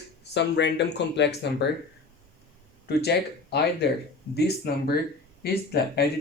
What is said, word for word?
some random complex number to check either this number is the